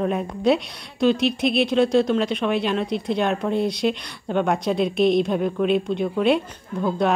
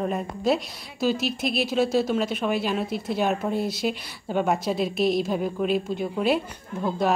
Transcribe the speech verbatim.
লাগবে। তো তীর্থে গিয়েছিলো, তো তোমরা তো সবাই জানো তীর্থে যাওয়ার পরে এসে তারপর বাচ্চাদেরকে এইভাবে করে পুজো করে ভোগ দেওয়া